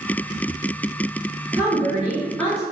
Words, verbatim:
How dirty?